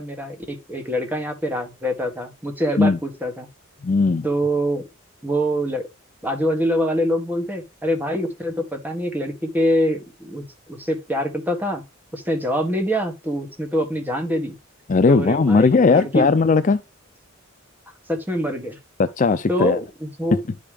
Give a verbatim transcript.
मेरा एक एक लड़का यहाँ पे रहता था, मुझसे हर बात पूछता था। तो वो आजू बाजू वाले लोग बोलते, अरे भाई उसने तो पता नहीं एक लड़की के उस, उससे प्यार करता था, उसने जवाब नहीं दिया तो उसने तो अपनी जान दे दी। अरे तो वाह, मर गया यार प्यार में लड़का। सच में मर गए। सच्चा आशिक तो था यार। वो